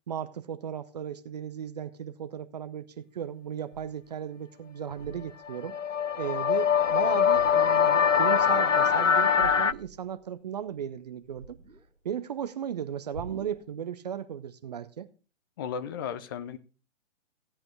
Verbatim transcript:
Martı fotoğrafları, işte denizi izleyen kedi fotoğrafı falan böyle çekiyorum. Bunu yapay zeka ile de çok güzel hallere getiriyorum. Ee, ve bayağı bir benim sayemde, sadece benim tarafımdan değil, insanlar tarafından da beğenildiğini gördüm. Benim çok hoşuma gidiyordu. Mesela ben bunları yapıyordum. Böyle bir şeyler yapabilirsin belki. Olabilir abi, sen beni